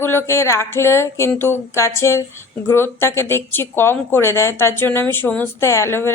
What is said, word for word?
গুলোকে রাখলে কিন্তু গাছের গ্রোথটাকে দেখছি কম করে দেয়, তার জন্য আমি সমস্ত অ্যালোভেরা